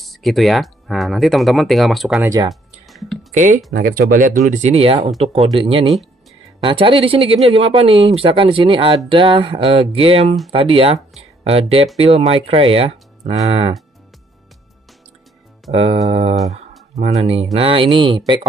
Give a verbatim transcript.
gitu ya. Nah, nanti teman-teman tinggal masukkan aja. Oke, nah kita coba lihat dulu di sini ya untuk kodenya nih. Nah, cari di sini gamenya game apa nih? Misalkan di sini ada uh, game tadi ya, uh, Devil May Cry ya. Nah, uh, mana nih? Nah, ini Pack